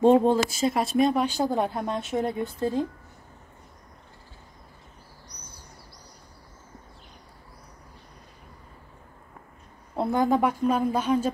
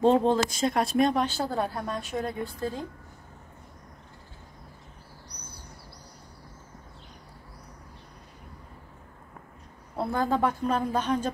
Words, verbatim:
Bol bol da çiçek açmaya başladılar. Hemen şöyle göstereyim. Onların da bakımlarını daha önce